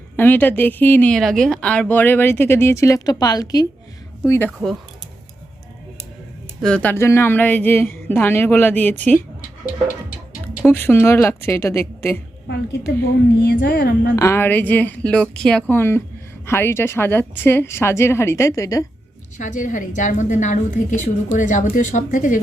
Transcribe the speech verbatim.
আমি এটা দেখিনি এর আগে। আর বরের বাড়ি থেকে দিয়েছিল একটা পালকি, ওই দেখো। তো তার জন্য আমরা এই যে ধানের গোলা দিয়েছি, খুব সুন্দর লাগছে এটা দেখতে। পালকিতে বউ নিয়ে যায় আর আমরা। আর এই যে লক্ষ্মী এখন হাঁড়িটা সাজাচ্ছে, সাজের হাঁড়ি, তাই তো? এটা সাজের হাঁড়ি, যার মধ্যে নাড়ু থেকে শুরু করে যাবতীয় সব থাকে।